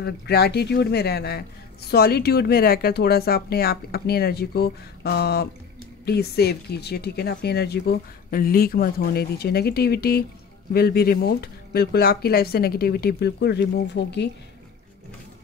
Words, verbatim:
Gratitude में रहना है, सॉलिट्यूड में रहकर थोड़ा सा अपने आप अपनी एनर्जी को प्लीज़ सेव कीजिए, ठीक है ना। अपनी एनर्जी को लीक मत होने दीजिए। नेगेटिविटी विल बी रिमूव्ड, बिल्कुल आपकी लाइफ से नेगेटिविटी बिल्कुल रिमूव होगी।